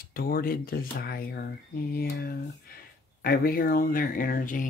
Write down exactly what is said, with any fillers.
Distorted desire. Yeah. Over here on their energy.